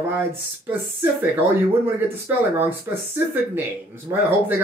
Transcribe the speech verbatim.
Provide specific, oh, you wouldn't want to get the spelling wrong, specific names. I hope they got